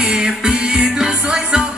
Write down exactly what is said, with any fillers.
ปีดูสวยสด